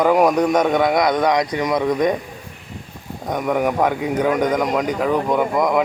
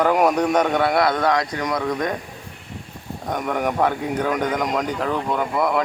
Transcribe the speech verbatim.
வரவங்க வந்துக்கிட்டு தான் இருக்கிறாங்க. அதுதான் ஆச்சரியமாக இருக்குது. பாருங்கள், பார்க்கிங் கிரவுண்டு இதெல்லாம் வண்டி கழுவ போகிறப்போ